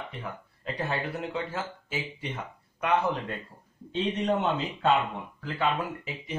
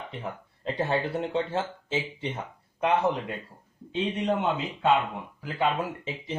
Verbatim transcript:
আটটি হাত, একটি হাইড্রোজেনের কয়টি হাত? একটি হাত। তাহলে দেখো এই দিলাম আমি কার্বন, তাহলে কার্বন একটি